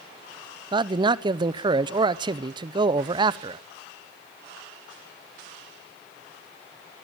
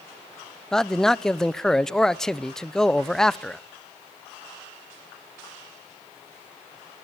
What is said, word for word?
God did not give them courage or activity to go over after it.